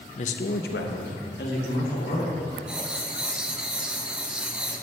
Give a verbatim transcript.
The storage rack has a drawer.